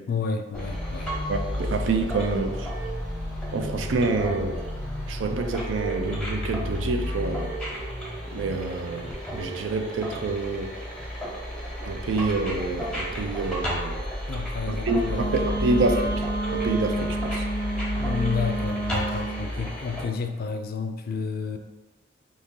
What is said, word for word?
Ouais, ouais, ouais. Voilà, un pays comme, heu, oh franchement, heu, je saurais pas exactement le lequel te dire, tu vois? Mais, heu, je dirais peut-être, heu, un pays, heu, un pays, heu, OK, un pays un OK. pa un pays d'Afrique, un pays d'Afrique, je pense. Mmh, d'accord, d'accord. On peut on peut dire par exemple, heu